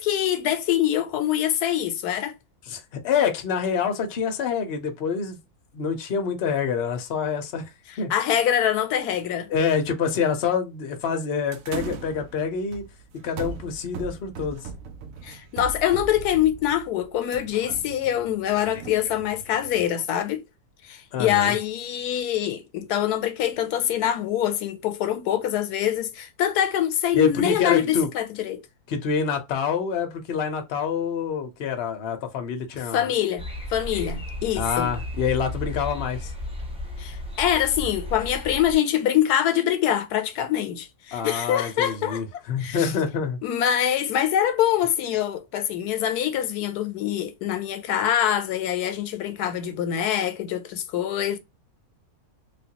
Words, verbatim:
que definiu como ia ser isso, era? É, que na real só tinha essa regra, e depois não tinha muita regra, era só essa. A regra era não ter regra. É, tipo assim, era só faz, é, pega, pega, pega e, e cada um por si e Deus por todos. Nossa, eu não brinquei muito na rua. Como eu disse, eu, eu era uma criança mais caseira, sabe? E Aham. aí, então eu não brinquei tanto assim na rua, assim, pô, foram poucas as vezes. Tanto é que eu não sei E aí, por que nem que andar era de que tu, bicicleta direito. que tu ia em Natal? É porque lá em Natal, que era, a tua família tinha... Família, família, isso. Ah, e aí lá tu brincava mais. Era assim, com a minha prima a gente brincava de brigar, praticamente. Ah, entendi. Mas, mas era bom, assim, eu, assim, minhas amigas vinham dormir na minha casa, e aí a gente brincava de boneca, de outras coisas.